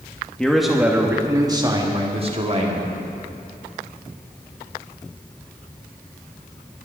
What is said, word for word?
Here is a letter written and signed by Mister Lang.